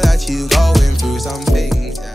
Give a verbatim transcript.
that you going through some things.